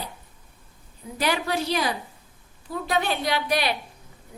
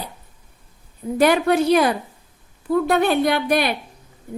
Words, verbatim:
Therefore here put the value of that.